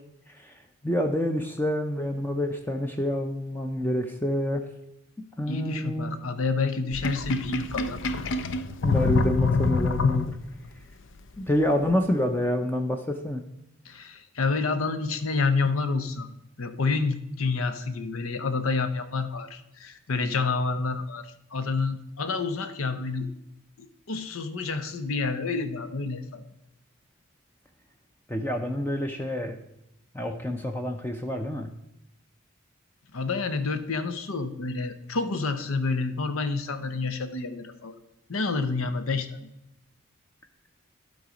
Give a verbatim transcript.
Bir adaya düşsem ve yanıma beş tane şey almam gerekse... İyi düşün bak, adaya belki düşerse bir yıl falan. Harbiden baksana lazım olur. Peki ada nasıl bir ada ya? Ondan bahsetsene. Ya böyle adanın içinde yamyamlar olsun. Ve oyun dünyası gibi böyle adada yamyamlar var. Böyle canavarlar var. Adanın, ada uzak ya böyle uçsuz bucaksız bir yer. Öyle bir ada, öyle hesap. Peki adanın böyle şeye, yani okyanusa falan kıyısı var değil mi? Ada yani dört bir yanı su. Böyle çok uzaksın böyle normal insanların yaşadığı yerlere falan. Ne alırdın yanına beş tane?